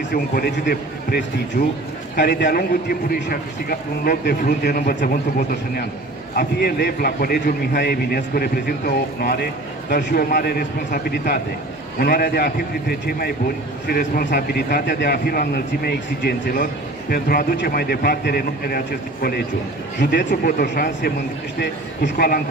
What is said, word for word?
Este un colegiu de prestigiu care de-a lungul timpului și-a câștigat un loc de frunte în învățământul botoșănean. A fi elev la Colegiul Mihai Eminescu reprezintă o onoare, dar și o mare responsabilitate. Onoarea de a fi printre cei mai buni și responsabilitatea de a fi la înălțimea exigențelor pentru a aduce mai departe renumele acestui colegiu. Județul Botoșan se mândrește cu școala